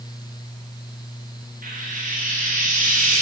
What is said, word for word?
(no speech)